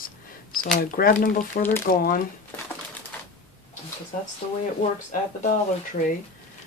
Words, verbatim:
So I grabbed them before they're gone, because that's the way it works at the Dollar Tree.